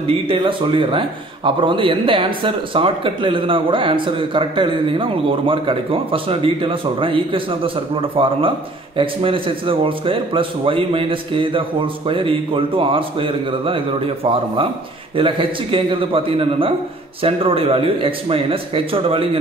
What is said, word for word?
டீடைலா சொல்லிடுறேன். அப்புறம் வந்து எந்த ஆன்சர் ஷார்ட்கட்ல எழுதினா கூட ஆன்சர் கரெக்டா எழுதினீங்கன்னா உங்களுக்கு ஒரு மார்க் கிடைக்கும். ஃபர்ஸ்ட் நான் டீடைலா சொல்றேன். Equation of the சர்க்கிளோட formula x minus h the whole square plus y minus k the whole square equal to r squareங்கிறது தான் இதனுடைய ஃபார்முலா. இதுல h kங்கிறது பாத்தீங்கன்னா சென்டரோட வேல்யூ x minus h ஓட வேல்யூ